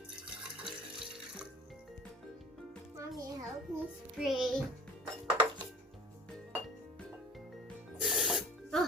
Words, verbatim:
Mommy, help me spray. Oh.